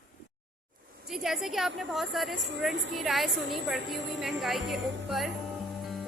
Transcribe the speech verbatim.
जी, जैसे कि आपने बहुत सारे स्टूडेंट्स की राय सुनी बढ़ती हुई महंगाई के ऊपर,